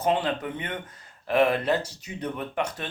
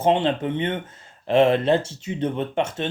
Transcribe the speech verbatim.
comprendre un peu mieux euh, l'attitude de votre partenaire.